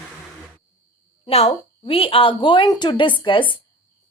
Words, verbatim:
Now we are going to discuss